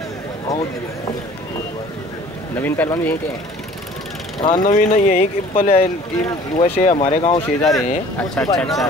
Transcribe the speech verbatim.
नवीन पहलवान भी यहीं के हैं? हाँ नवीन यहीं के पहले वैसे हमारे गांव से जा रहे हैं। अच्छा अच्छा अच्छा